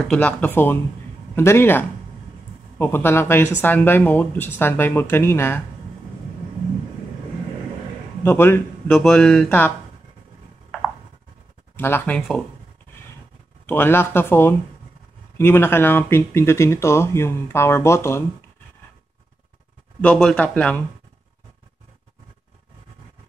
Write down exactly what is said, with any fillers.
to lock the phone, madali lang. Pupunta lang kayo sa standby mode, doon sa standby mode kanina. Double, double tap. Nalock na yung phone. To unlock the phone, hindi mo na kailangan pindutin ito, yung power button. Double tap lang.